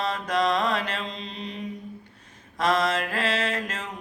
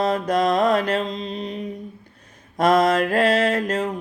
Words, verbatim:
ദാനം ആഴലും